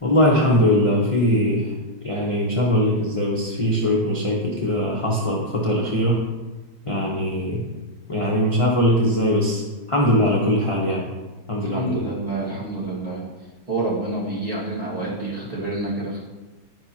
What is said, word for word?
والله الحمد لله. في يعني مش عارف اقول لك ازاي، بس في شوية مشاكل كده حاصلة الفترة الأخيرة. يعني يعني مش عارف اقول لك ازاي، بس الحمد لله على كل حال يعني. الحمد لله. الحمد لله الحمد لله. هو ربنا بيجي علينا أوقات بيختبرنا كده